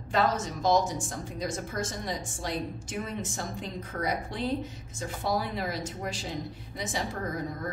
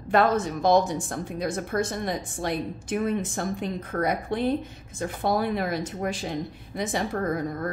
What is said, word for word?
that was involved in something. There's a person that's like doing something correctly because they're following their intuition, and this Emperor in reverse